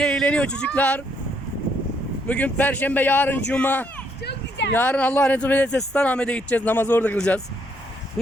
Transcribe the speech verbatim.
Eğleniyor çocuklar. Bugün Perşembe, yarın Cuma. Çok güzel. Yarın Allah nasip ederse Sultanahmet'e gideceğiz. Namazı orada kılacağız.